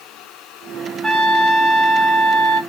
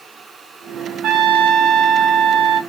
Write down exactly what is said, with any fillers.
(no speech)